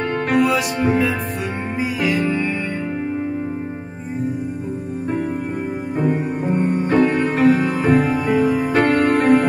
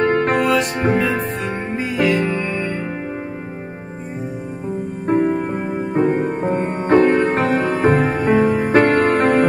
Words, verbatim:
was meant for me and you.